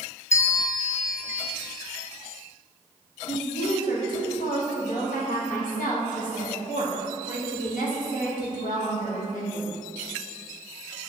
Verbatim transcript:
These views are too close to those I have myself as a reporter for it to be necessary to dwell on them individually.